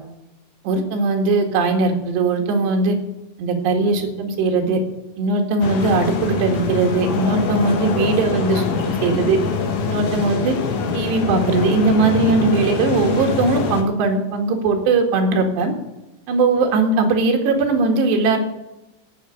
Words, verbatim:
ஒருத்தவங்க வந்து காய் நறுக்குறது, ஒருத்தவங்க வந்து அந்த கறிய சுத்தம் செய்றது, இன்னொருத்தவங்க வந்து அடுப்புகிட்ட நிக்கிறது, இன்னொருத்தவங்க வந்து வீட வந்து சுத்தம் செய்றது, இன்னொருத்தவங்க வந்து டிவி பார்க்குறது. இந்த மாதிரியான வேலைகள் ஒவ்வொருத்தவங்களும் பங்கு பண் பங்கு போட்டு பண்றப்ப, நம்ம ஒ அந் அப்படி இருக்கிறப்ப நம்ம வந்து எல்லா